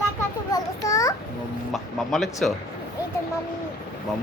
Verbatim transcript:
মাম্মা লিখছো?